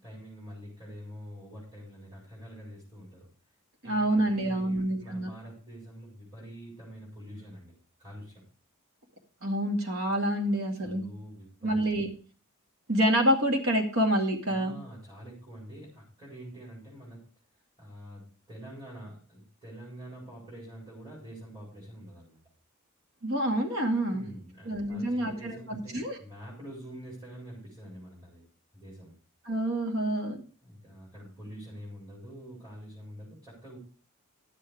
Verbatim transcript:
Timing మళ్ళీ ఇక్కడేమో over టైమ్‌లని రకరకాలుగా జేస్తూ ఉంటారు. ఈ అవునండి. ఈ అవును. మన నిజంగా. భారతదేశంలో విపరీతమైన పొల్యూషన్ అండి. కాలుష్యం. అవును. చాలా అండి అసలు. అసలు మళ్ళీ విపరీతం. జనాభా కూడా ఇక్కడ ఎక్కువ మళ్ళీ ఇక. ఆ! చాలా ఎక్కువండి. అక్కడేంటి అనంటే మన ఆహ్, తెలంగాణ, తెలంగాణ పాపులేషన్ అంతా గూడా దేశం పాపులేషన్ ఉంటదనమాట. ఓహ్! అవునా? హ్మ్. ఆహ్, చాలా నిజంగా చిన్న దేశం అసలు ఆశ్చర్యపరిచింది. మ్యాప్‌లో జూమ్ జేస్తే గాని కనిపించదండి మనకది దేశం. ఓహో! ఇంకా అక్కడ పొల్యూషన్ ఏముండదు, కాలుష్యం ఉండదు. చక్కగా